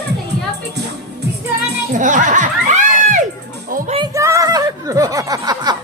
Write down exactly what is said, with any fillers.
Oh my God!